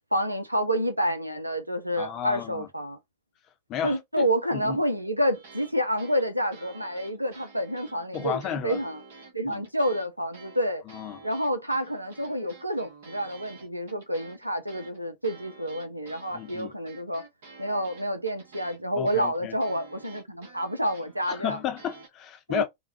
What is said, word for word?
房龄超过一百年的，就是二手房。啊、没有，就是我可能会以一个极其昂贵的价格买了一个它本身房龄不划算是吧？非常非常旧的房子，对。嗯。然后它可能就会有各种各样的问题，比如说隔音差，这个就是最基础的问题。然后也有可能就是说没有没有电梯啊，然后我老了之后我我甚至可能爬不上我家的。没有。